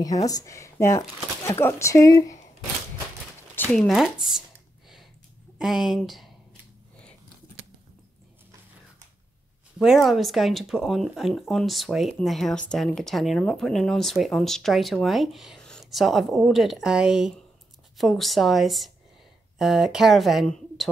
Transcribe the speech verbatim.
house. Now I've got two two mats, and where I was going to put on an ensuite in the house down in Catania, I'm not putting an ensuite on straight away, so I've ordered a full-size uh, caravan